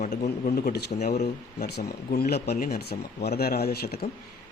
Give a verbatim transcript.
గుండు కొట్టించుకుంది ఎవరు? నరసమ్మ. గుండ్లపల్లి నరసమ్మ. వరదరాజ శతకం